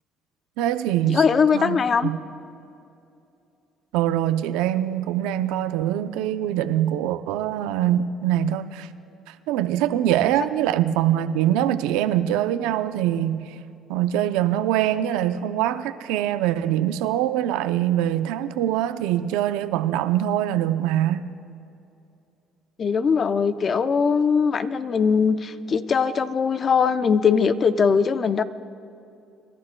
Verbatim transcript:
Thế thì Chị có hiểu cái quy tắc này không? thôi, rồi rồi chị đang cũng đang coi thử cái quy định của ờ, này thôi. Nhưng mà chị thấy cũng dễ á, với lại một phần là chị, nếu mà chị em mình chơi với nhau thì ờ, chơi dần nó quen, với lại không quá khắt khe về điểm số với lại về thắng thua á, thì chơi để vận động thôi là được mà. Thì đúng rồi, kiểu bản thân mình chỉ chơi cho vui thôi, mình tìm hiểu từ từ chứ mình đâu